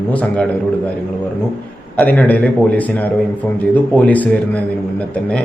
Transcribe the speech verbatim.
സംഘാടകരോട് കാര്യങ്ങൾ പറഞ്ഞു. അതിനിടയിൽ പോലീസിനെ ആരോ ഇൻഫോം ചെയ്തു. പോലീസ് വരുന്നതിന് മുന്നേ തന്നെ